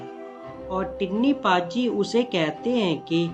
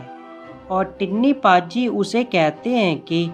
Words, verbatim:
और टिन्नी पाजी उसे कहते हैं कि